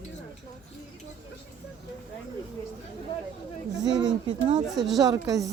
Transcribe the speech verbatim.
Зелень пятнадцать, жарко.